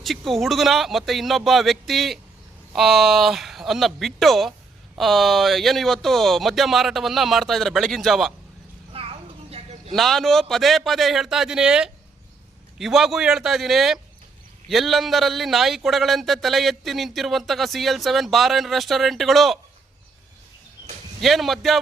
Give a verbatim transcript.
ಚಿಕ್ಕ ಹುಡುಗನ ಮತ್ತು ಇನ್ನೊಬ್ಬ ವ್ಯಕ್ತಿ ಅನ್ನ ಬಿಟ್ಟು ಏನು ಇವತ್ತು ಮದ್ಯ ಮಾರಾಟವನ್ನು ಮಾಡ್ತಾ ಇದ್ದಾರೆ ಬೆಳಗಿನ ಜಾವ. ನಾನು ಪದೇ ಪದೇ ಹೇಳ್ತಾ ಇದ್ದೀನಿ, ಇವಾಗೂ ಹೇಳ್ತಾ ಇದ್ದೀನಿ, ಎಲ್ಲಂದರಲ್ಲಿ ನಾಯಿ ಕೊಡಗಳಂತೆ ತಲೆ ಎತ್ತಿ ನಿಂತಿರುವಂತಹ C L seven bar and ರೆಸ್ಟೋರೆಂಟ್ಗಳು ಏನು ಮದ್ಯ